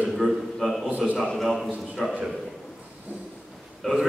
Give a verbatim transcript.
as a group, but also start developing some structure. That was a